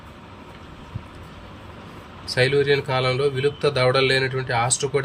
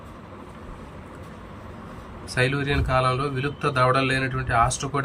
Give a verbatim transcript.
సైలూరియన్ కాలంలో విలుప్త దవడలు లేనటువంటి ఆస్ట్రోపోడ్